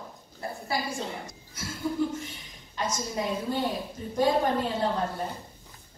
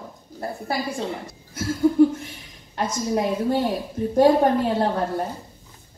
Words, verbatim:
Thank you so much. Actually நான் எதுவுமே prepare பண்ணி எல்லாம் வரல.